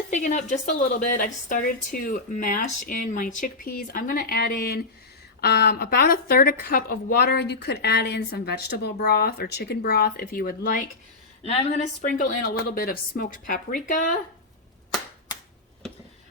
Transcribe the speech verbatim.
Thicken up just a little bit. I just started to mash in my chickpeas. I'm going to add in um, about a third a cup of water. You could add in some vegetable broth or chicken broth if you would like. And I'm going to sprinkle in a little bit of smoked paprika.